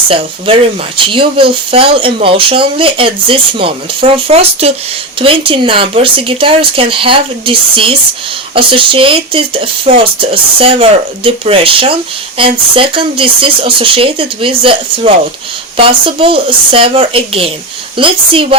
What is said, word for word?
yourself very much. You will feel emotionally at this moment. From first to twenty numbers, Sagittarius can have disease associated first severe depression and second disease associated with the throat, possible severe again. Let's see what